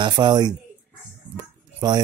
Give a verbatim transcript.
I finally, finally